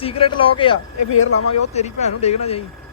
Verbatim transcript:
Secret lock ਆ ਇਹ ਫੇਰ ਲਾਵਾਂਗੇ। ਉਹ ਤੇਰੀ ਭੈਣ ਨੂੰ ਡੇਗ ਨਾ ਜਾਈ।